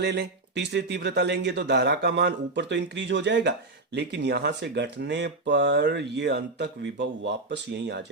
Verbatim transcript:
ले लें, तीसरी तीव्रता लेंगे तो धारा का मान ऊपर तो इंक्रीज हो जाएगा, लेकिन यहां से घटने पर ये अंतक विभव वापस यहीं आ जाएगा।